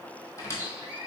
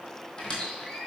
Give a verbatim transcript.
(no speech)